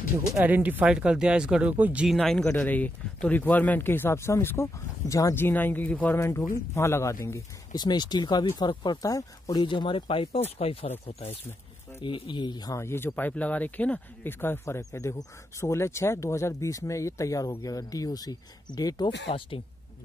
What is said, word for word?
देखो आइडेंटिफाइड कर दिया इस गडर को, जी नाइन गडर है ये। तो रिक्वायरमेंट के हिसाब से हम इसको जहाँ जी नाइन की रिक्वायरमेंट होगी वहाँ लगा देंगे। इसमें स्टील का भी फर्क पड़ता है और ये जो हमारे पाइप है उसका भी फर्क होता है इसमें। ये ये हाँ ये जो पाइप लगा रखे है ना इसका फर्क है। देखो सोलह छः दो हजार बीस में ये तैयार हो गया D O C, date of casting.